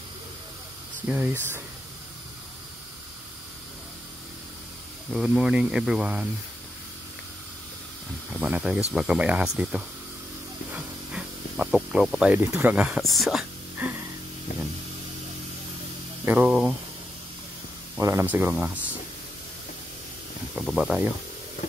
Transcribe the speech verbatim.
Guys, good morning everyone. Haba na tayo guys, baka may ahas dito. Matuklaw pa tayo dito ng ahas. Ayan. Pero wala naman siguro ng ahas. Ayan, pababa tayo.